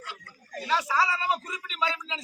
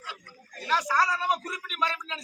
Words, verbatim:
சாதாரணமா குறிப்பிட்டு மறைப்பிட்டு